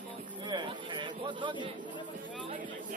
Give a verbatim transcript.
对，我找你。